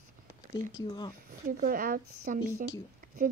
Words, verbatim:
Figure out. Figure out something. Figure.